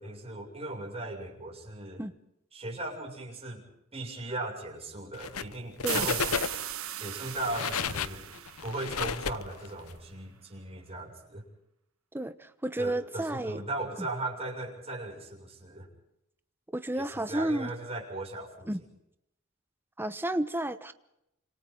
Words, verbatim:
没事，因为我们在美国是、嗯、学校附近是必须要减速的，一定会减速到不会冲撞的这种几几率这样子。对，我觉得在，但我不知道他在那在那里是不是。我觉得好像因为他是在国小附近、嗯，好像在